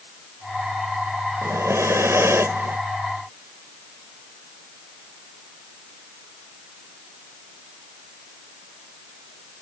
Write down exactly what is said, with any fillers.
(no speech)